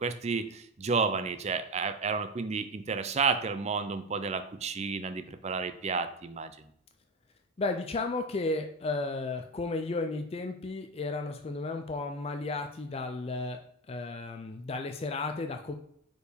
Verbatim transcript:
Questi giovani, cioè, e erano quindi interessati al mondo un po' della cucina, di preparare i piatti, immagino. Beh, diciamo che, uhm, come io ai miei tempi, erano secondo me un po' ammaliati dal ehm, dalle serate da co